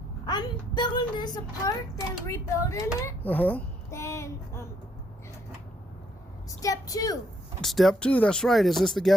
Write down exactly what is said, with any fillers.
I'm building this apart, then rebuilding it. Uh-huh. Then um, step two. Step two, that's right. Is this the gas?